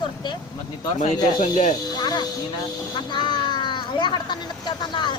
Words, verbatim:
ತೋರಿಸ್ತೆ ಮತ್ತೆ ನೀ ತೋರಿಸಲ್ಲ ನೀನ ಮತ್ತೆ ಹಳೆ ಹಾಡ್ತಾನೆ ಅಂತ ಕೇಳ್ತಾನ